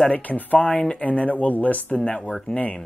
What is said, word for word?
that it can find, and then it will list the network name.